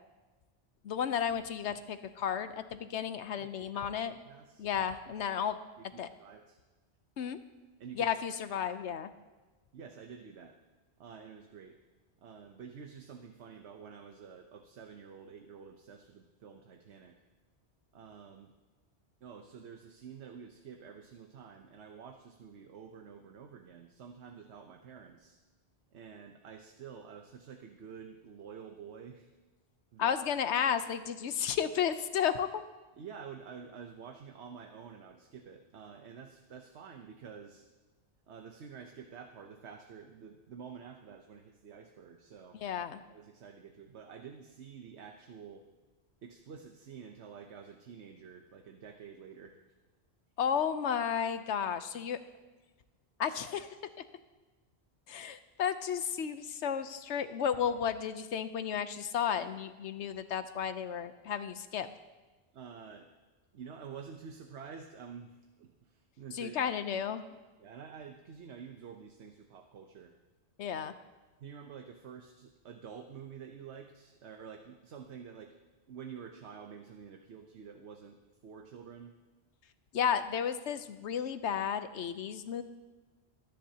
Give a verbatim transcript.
the one that I went to, you got to pick a card at the beginning. It had a name on it. Yeah, and then all at the. Hmm. Yeah, if you survive, yeah. Yes, I did do that, uh, and it was great. Uh, but here's just something funny about when I was a, a seven-year-old, eight-year-old obsessed with the film Titanic. Um, oh, so there's a scene that we would skip every single time, and I watched this movie over and over and over again, sometimes without my parents. And I still, I was such like a good, loyal boy. I was gonna ask, like, did you skip it still? Yeah, I would. I, would, I was watching it on my own, and I would skip it, uh, and that's that's fine because uh, the sooner I skip that part, the faster. The, the moment after that is when it hits the iceberg. So yeah, I was excited to get to it, but I didn't see the actual explicit scene until like I was a teenager, like a decade later. Oh my gosh! So you, I can't. That just seems so straight. What, well, what did you think when you actually saw it and you, you knew that that's why they were having you skip? Uh, you know, I wasn't too surprised. Um, so you kind of knew? Yeah, and I, because, you know, you absorb these things through pop culture. Yeah. Can you remember, like, the first adult movie that you liked? Or, like, something that, like, when you were a child, maybe something that appealed to you that wasn't for children? Yeah, there was this really bad eighties movie.